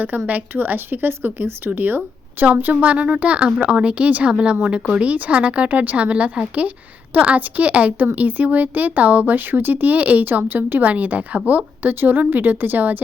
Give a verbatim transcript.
Welcome back to আশফিকাস cooking studio. Chamcham বানানোটা আমরা অনেকেই ঝামেলা মনে করি, ছানা কাটার ঝামেলা থাকে। তো আজকে একদম ইজি ওয়েতে, তাও আবার সুজি দিয়ে এই চমচমটি বানিয়ে দেখাবো। তো চলুন ভিডিওতে যাওয়া যাক।